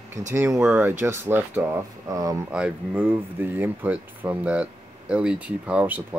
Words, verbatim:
Continuing where I just left off, um, I've moved the input from that L E T power supply